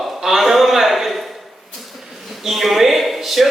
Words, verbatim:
Ангела Меркель. І ми ще